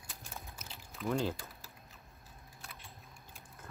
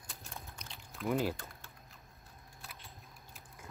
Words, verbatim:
Bonito.